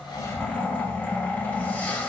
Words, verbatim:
(no speech)